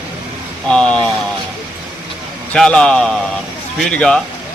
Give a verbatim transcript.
చాలా స్పీడ్గా